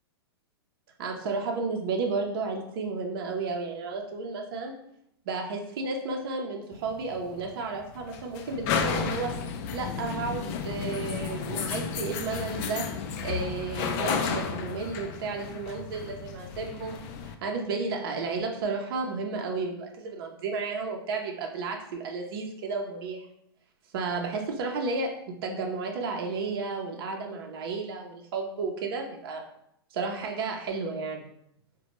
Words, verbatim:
أنا بصراحة بالنسبة لي برضه عيلتي مهمة أوي، أوي، يعني على طول مثلًا باحس في ناس مثلًا من صحابي أو ناس أعرفها مثلًا ممكن بتقول لي اللي هو لأ هاقعد مع عيلتي إيه الملل ده، آآ لأ مُمِل وبتاع لازم أنزل، لازم أسيبهم. أنا بالنسبة لي لأ، العيلة بصراحة مهمة أوي، والوقت اللي بنقضيه معاهم وبتاع بيبقى بالعكس بيبقى لذيذ كده ومريح. فباحس بصراحة اللي هي التجمعات العائلية والقعدة مع العيلة والحب وكده بيبقى بصراحة حاجة حلوة يعني.